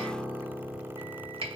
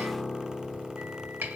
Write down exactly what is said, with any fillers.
(no speech)